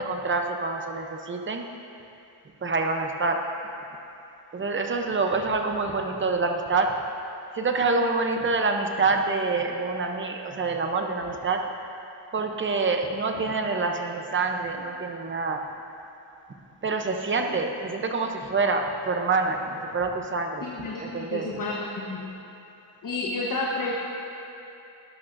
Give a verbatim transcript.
encontrarse cuando se necesiten, pues ahí van a estar. Entonces, eso es, lo, eso es algo muy bonito de la amistad. Siento que es algo muy bonito de la amistad de, de un amigo, o sea, del amor de una amistad, porque no tiene relación de sangre, no tiene nada. Pero se siente, se siente como si fuera tu hermana, como si fuera tu sangre. Sí, sí, sí, sí. Y otra pregunta.